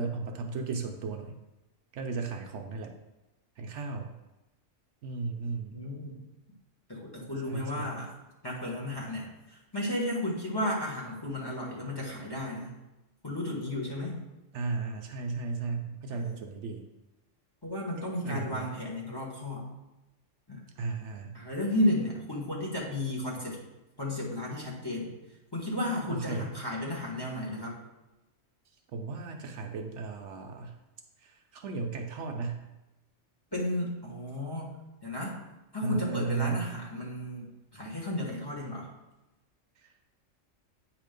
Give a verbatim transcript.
ออกมาทำธุรกิจส่วนตัวหน่อยก็คือจะขายของนั่นแหละขายข้าวอืมอืมอืมแต่แต่คุณรู้ใช่ไหมว่าใช่การเปิดร้านอาหารเนี่ยไม่ใช่แค่คุณคิดว่าอาหารคุณมันอร่อยแล้วมันจะขายได้นะคุณรู้จุดนี้อยู่ใช่ไหมอ่าอ่าใช่ใช่ใช่เข้าใจตรงจุดนี้ดีเพราะว่ามันต้องมีการวางแผนอย่างรอบคอบนะอ่าอ่าอ่าเรื่องที่หนึ่งเนี่ยคุณควรที่จะมีคอนเซ็ปต์คอนเซ็ปต์ร้านที่ชัดเจนคุณคิดว่าคุณโอเคจะขายเป็นอาหารแนวไหนนะครับผมว่าจะขายเป็นเอ่อข้าวเหนียวไก่ทอดนะเป็นอ๋อเดี๋ยวนะถ้าเออคุณจะเปิดเป็นร้านอาหารมันขายแค่ข้าวเหนียวไก่ทอดเองเหรอ